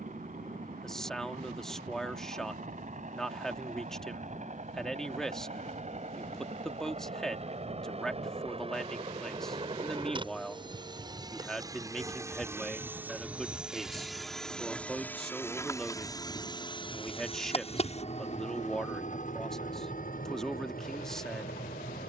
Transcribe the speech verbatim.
The sound of the squire's shot not having reached him, at any risk, he put the boat's head direct for the landing place. In the meanwhile, we had been making headway at a good pace for a boat so overloaded, and we had shipped but little water in the process. It was over the King's Sand,